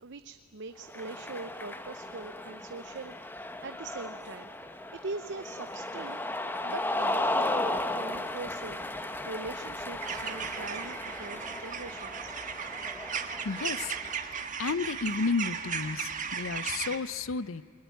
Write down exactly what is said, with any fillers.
which makes leisure purposeful and social at the same time. It is a subtle but powerful reinforcing relationship between family across generations. Yes, and the evening routines, they are so soothing.